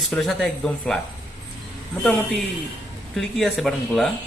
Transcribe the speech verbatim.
ডিসপ্লের সাথে একদম ফ্ল্যাট, মোটামুটি ক্লিকই আছে বাটনগুলা।